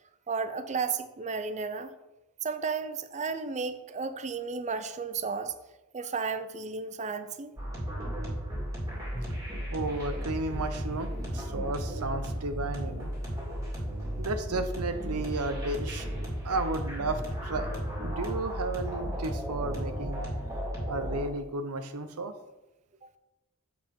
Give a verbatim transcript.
or a classic marinara. Sometimes I'll make a creamy mushroom sauce if I am feeling fancy. Oh, a creamy mushroom sauce sounds divine. That's definitely a dish I would love to try. Do you have any tips for making a really good mushroom sauce?